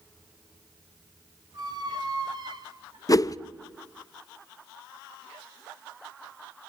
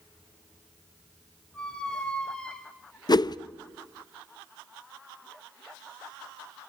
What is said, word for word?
(no speech)